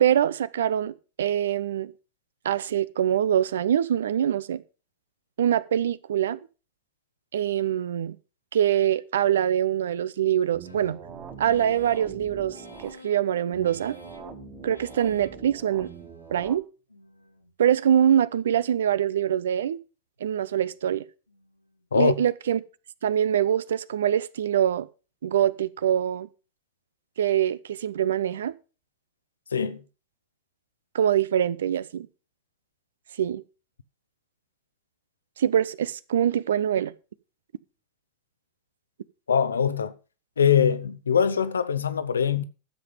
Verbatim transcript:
pero sacaron em, hace como dos años, un año, no sé, una película em, que habla de uno de los libros, bueno, habla de varios libros que escribió Mario Mendoza. Creo que está en Netflix o en Prime, pero es como una compilación de varios libros de él en una sola historia. Y Oh, lo que también me gusta es como el estilo gótico que, que siempre maneja, sí. como diferente y así. Sí, sí, pero es, es como un tipo de novela. Wow, me gusta. Eh, igual yo estaba pensando por ahí